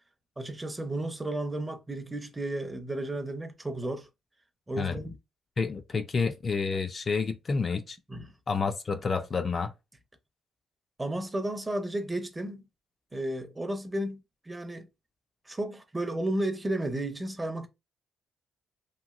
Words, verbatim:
Açıkçası bunu sıralandırmak bir iki üç diye derecelendirmek çok zor. O Evet. yüzden Pe- peki e, şeye gittin mi hiç? Amasra taraflarına. Amasra'dan sadece geçtim. Ee, orası beni yani çok böyle olumlu etkilemediği için saymak